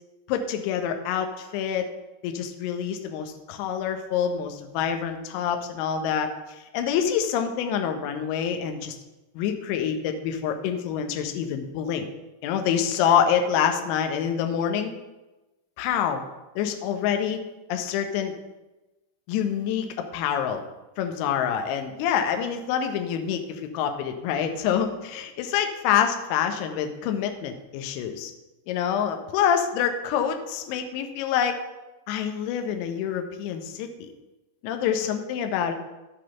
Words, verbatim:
put together outfit. They just released the most colorful, most vibrant tops and all that. And they see something on a runway and just recreate it before influencers even blink. You know, they saw it last night and in the morning, pow, there's already a certain unique apparel from Zara. And yeah, I mean, it's not even unique if you copied it, right? So it's like fast fashion with commitment issues, you know? Plus, their coats make me feel like I live in a European city. You know, there's something about